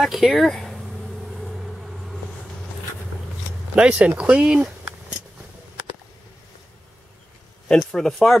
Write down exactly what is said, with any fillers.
Back here, nice and clean. And for the far